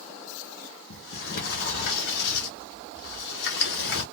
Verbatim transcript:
(no speech)